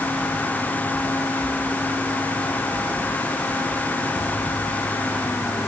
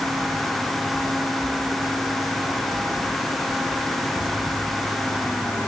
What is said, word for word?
(no speech)